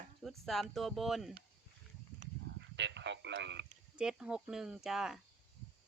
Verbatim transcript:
ชุดสามตัวบนเจ็ดหกหนึ่งเจ็ดหกหนึ่งจ้า